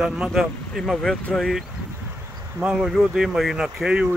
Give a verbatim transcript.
Mada ima vetra i malo ljudi ima i na keju.